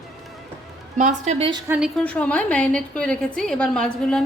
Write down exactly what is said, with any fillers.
মাছটা বেশ খানিকক্ষণ সময় ম্যারিনেট করে রেখেছি। এবার মাছগুলো